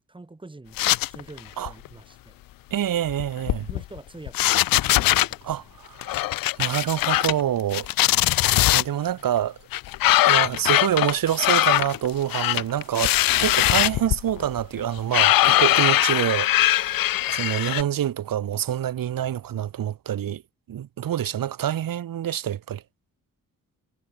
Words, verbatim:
韓国人の従業員がいまして、ええええその人が通訳して、あ、なるほど。でもなんか、いや、すごい面白そうだなと思う反面、なんか結構大変そうだなっていう、あのまあ異国の地で、その日本人とかもそんなにいないのかなと思ったり、どうでした？なんか大変でした、やっぱり。